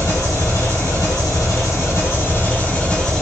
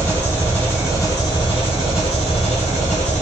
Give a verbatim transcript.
(no speech)